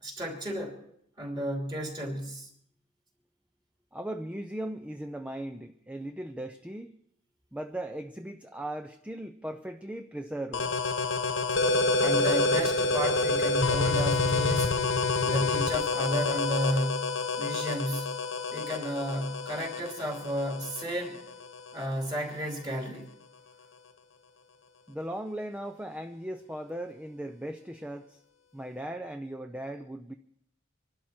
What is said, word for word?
structured and uh, castles. Our museum is in the mind, a little dusty, but the exhibits are still perfectly preserved. And the best part we can hold of keys with each of other and uh, visions. We can uh, characters of uh, same uh, sacred gallery. The long line of anxious father in their best shirts, my dad and your dad would be